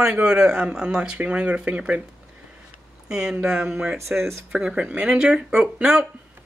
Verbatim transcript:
want to go to um, unlock screen, I want to go to fingerprint, and um, where it says fingerprint manager. Oh, no!